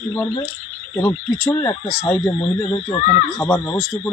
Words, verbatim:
পারবে এবং পিছনের একটা সাইডে মহিলাদেরকে ওখানে খাবার ব্যবস্থা করে